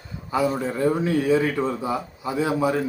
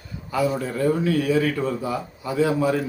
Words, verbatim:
அதனுடைய ரெவென்யூ ஏறிட்டு வருதா, அதே மாதிரி